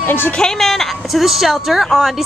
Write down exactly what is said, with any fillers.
And she came in to the shelter on